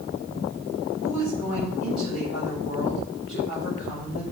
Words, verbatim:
Who is going into the other world to overcome the